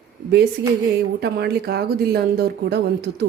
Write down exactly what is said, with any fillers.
ಬೇಸಿಗೆಗೆ ಊಟ ಮಾಡಲಿಕ್ಕೆ ಆಗೋದಿಲ್ಲ ಅಂದವ್ರು ಕೂಡ ಒಂದು ತುತ್ತು